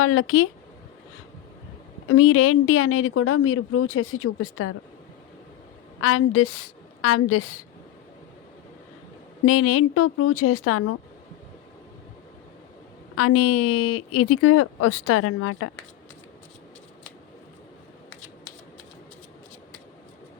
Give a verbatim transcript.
వాళ్ళకి మీరేంటి అనేది కూడా మీరు ప్రూవ్ చేసి చూపిస్తారు. ఐఎమ్ దిస్ ఐఎమ్ దిస్ నేనేంటో ప్రూవ్ చేస్తాను అని ఇదికి వస్తారనమాట.